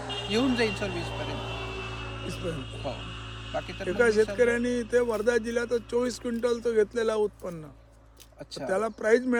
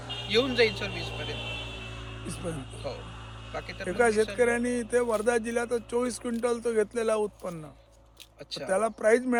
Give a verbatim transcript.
येऊन जाईल सर वीस पर्यंत वीसपर्यंत हो. बाकी तर एका शेतकऱ्यांनी ते वर्धा जिल्ह्यात चोवीस क्विंटलचं घेतलेला उत्पन्न, अच्छा त्याला प्राइस